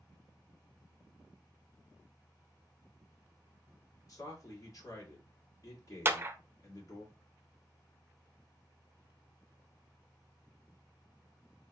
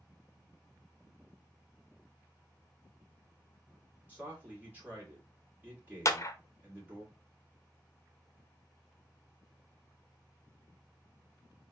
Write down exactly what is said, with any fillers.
Softly he tried it. It gave, and the door